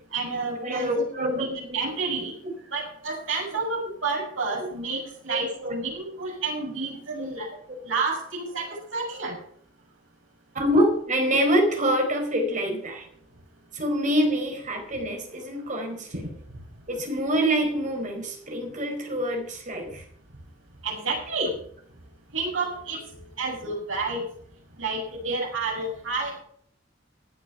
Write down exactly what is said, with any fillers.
and uh, pleasure can be temporary, but a sense of a purpose makes life so meaningful and gives a la- lasting satisfaction. I never thought of it like that. So maybe happiness isn't constant. It's more like moments sprinkled throughout life. Exactly. Think of it as a vibes, like there are high